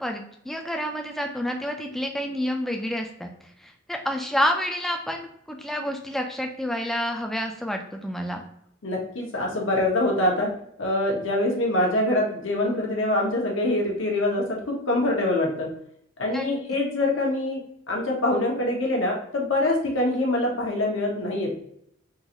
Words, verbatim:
परकीय घरामध्ये जातो ना, तेव्हा तिथले काही नियम वेगळे असतात. तर अशा वेळेला आपण कुठल्या गोष्टी लक्षात ठेवायला हव्या असं वाटतं तुम्हाला? नक्कीच, असं बऱ्याचदा होतं आता. अ, ज्यावेळेस मी माझ्या घरात जेवण करते, तेव्हा आमच्या सगळे हे रीती-रिवाज असतात, खूप कम्फर्टेबल वाटतं. आणि नक्कीच. हेच जर का मी आमच्या पाहुण्यांकडे गेले ना, तर बऱ्याच ठिकाणी हे मला पाहायला मिळत नाहीयेत.